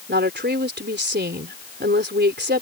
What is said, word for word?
Not a tree was to be seen, unless we except